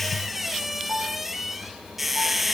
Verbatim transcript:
(no speech)